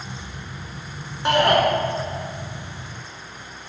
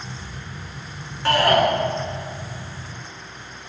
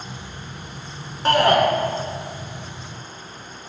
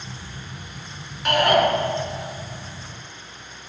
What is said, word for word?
(no speech)